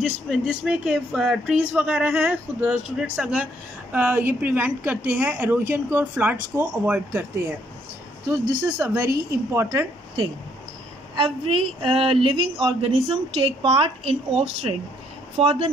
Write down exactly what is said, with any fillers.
जिसमें जिसमें कि ट्रीज़ वगैरह हैं, खुद स्टूडेंट्स अगर ये प्रिवेंट करते हैं एरोजन को और फ्लड्स को अवॉइड करते हैं। तो this is a very important thing. Every living organism take part in offspring for the